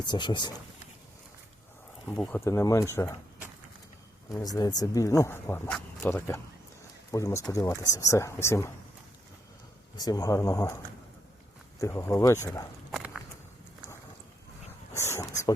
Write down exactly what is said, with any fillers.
Це щось бухати не менше, мені здається, біль. Ну, ладно, то таке. Будемо сподіватися. Все, усім, усім гарного тихого вечора. Всім